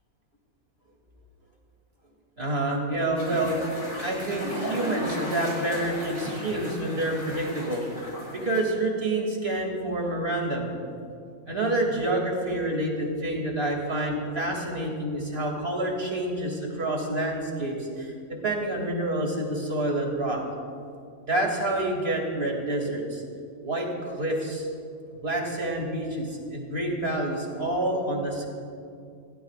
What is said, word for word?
Uh, you know, well, I think humans adapt better to extremes when they're predictable, because routines can form around them. Another geography related thing that I find fascinating is how color changes across landscapes depending on minerals in the soil and rock. That's how you get red deserts, white cliffs, black sand beaches, and green valleys all on the